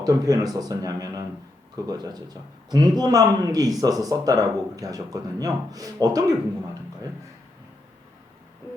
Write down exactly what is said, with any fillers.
어떤 표현을 썼었냐면은 그거죠, 저죠. 궁금한 게 있어서 썼다라고 그렇게 하셨거든요. 어떤 게 궁금하던가요?